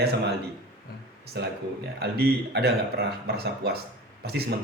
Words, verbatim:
sama Aldi. Setelah aku ya Aldi ada nggak pernah merasa puas? Pasti sementara